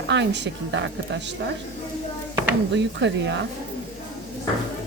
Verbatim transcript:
Aynı şekilde arkadaşlar. Onu da yukarıya